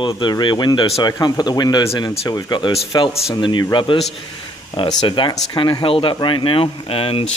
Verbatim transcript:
for the rear window, so I can't put the windows in until we've got those felts and the new rubbers. Uh, so that's kind of held up right now, and